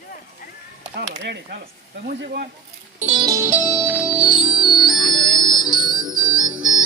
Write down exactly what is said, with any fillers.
ચાલો રેડી ચાલો તો મુંશી કોણ